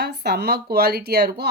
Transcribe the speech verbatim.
செம்ம குவாலிட்டியா இருக்கும்.